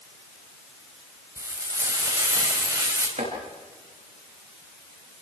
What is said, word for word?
(no speech)